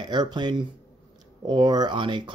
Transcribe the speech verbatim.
airplane or on a